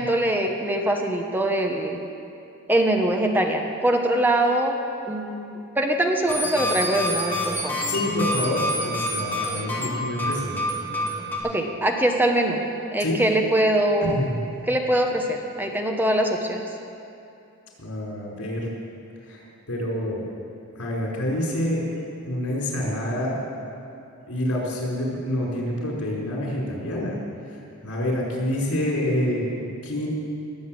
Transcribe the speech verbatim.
le, le facilito el, el menú vegetariano. Por otro lado, mm, permítame un segundo, se lo traigo de una vez, por favor. Sí, por favor. Ok, aquí está el menú. Eh, sí. ¿Qué le puedo, qué le puedo ofrecer? Ahí tengo todas las opciones. A ver, pero a ver, acá dice una ensalada y la opción de no tiene proteína vegetariana. A ver, aquí dice eh, qui-